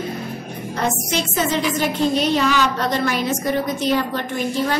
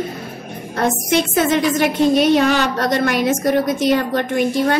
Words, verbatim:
Six as it is रखेंगे। यहाँ आप अगर माइनस करोगे तो you have got twenty one,